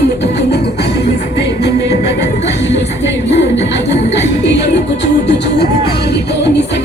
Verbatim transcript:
చూడు చూడు